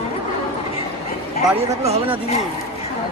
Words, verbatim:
দাঁড়িয়ে থাকলে হবে না দিদি।